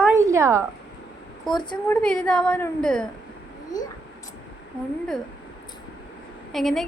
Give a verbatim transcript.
ആയില്ല, കുറച്ചും കൂടി വലുതാവാനുണ്ട്. ഉണ്ട്. എങ്ങനെ